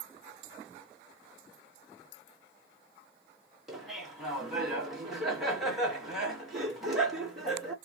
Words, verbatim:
No, bella.